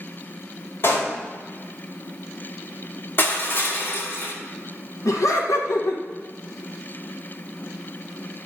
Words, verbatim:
(no speech)